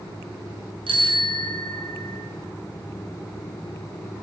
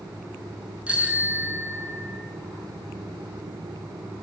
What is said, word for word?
(no speech)